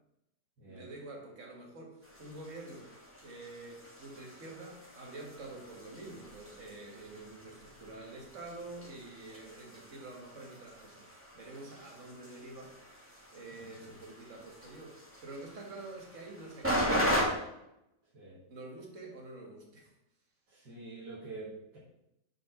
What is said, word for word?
Eh, Me da igual, porque a lo mejor un gobierno eh, de izquierda habría optado por lo mismo, pues, eh, reestructurar el Estado y invertirlo a lo mejor en otras cosas. Veremos a dónde deriva eh, su política posterior. Pero lo que está claro es que ahí no se sí. Nos guste o no nos guste. Sí, lo que